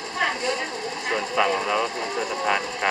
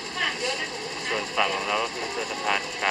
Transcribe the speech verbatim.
ส่วนฝั่งของเราก็คือตัวสะพานกลาง